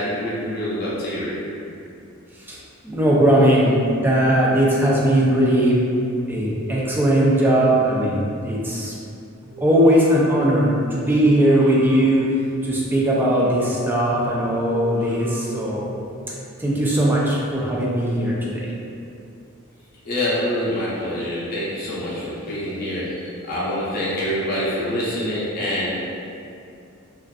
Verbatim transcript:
No, bro, I mean, that this has been really a excellent job. I mean, it's always an honor to be here with you to speak about this stuff and all this. So, thank you so much for having me here today. Yeah, really my pleasure. Thank you so much for being here. I want to thank everybody for listening, and